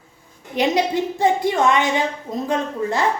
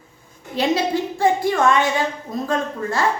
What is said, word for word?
என்னை பின்பற்றி வாழற உங்களுக்குள்ள